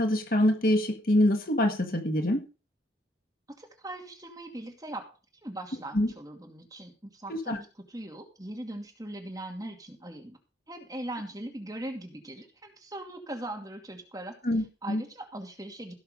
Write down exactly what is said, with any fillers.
Alışkanlık değişikliğini nasıl başlatabilirim? Atık ayrıştırmayı birlikte yapmak iyi bir Hı hı. başlangıç olur bunun için. Güzel. Mutfaktaki kutuyu geri dönüştürülebilenler için ayırmak hem eğlenceli bir görev gibi gelir hem de sorumluluk kazandırır çocuklara. Hı hı. Ayrıca alışverişe